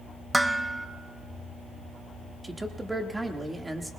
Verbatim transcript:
She took the bird kindly and